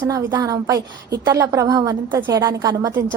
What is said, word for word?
విధానంపై ఇతరుల ప్రభావం మరింత చేయడానికి అనుమతించ